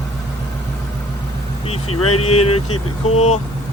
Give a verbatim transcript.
Beefy radiator, keep it cool.